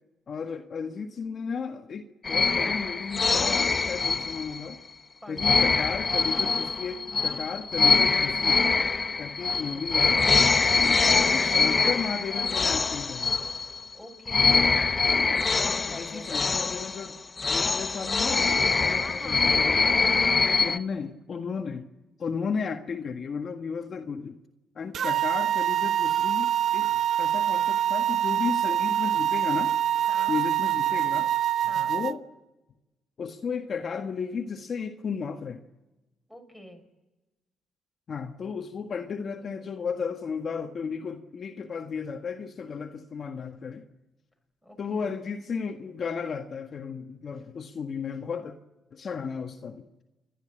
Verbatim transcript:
और अरिजीत सिंह ने ना एक बहुत बड़ी मूवी शायद सुना होगा, कौन लेकिन सी? कटार कलीजुग उसकी एक कटार कलीजुग उसकी करके एक मूवी है जिसमें शंकर महादेवन ने एक्टिंग करी है। ओके। आई थी शंकर महादेवन जो पिछले साल में पिछले साल में शंकर महादेवन उनने उन्होंने उन्होंने एक्टिंग करी है, मतलब he was the good. And कटार कलीजुग दूसरी एक ऐसा कॉन्सेप्ट था कि जो भी संगीत में जीतेगा ना, हाँ म्यूजिक में जीतेगा, हाँ। वो उसको एक कटार मिलेगी जिससे एक खून माफ रहे। ओके। हाँ, तो उस वो पंडित रहते हैं जो बहुत ज्यादा समझदार होते हैं, उन्हीं को उन्हीं के पास दिया जाता है कि उसका गलत इस्तेमाल ना करें। तो वो ओके। अरिजीत सिंह गाना गाता है फिर, मतलब उस मूवी में बहुत अच्छा गाना है उसका भी।